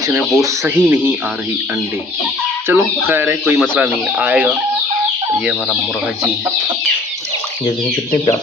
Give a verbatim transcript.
वो सही नहीं आ रही अंडे की। चलो खैर है, कोई मसला नहीं है, आएगा। ये हमारा मुर्गा जी, ये देखिए कितने प्यार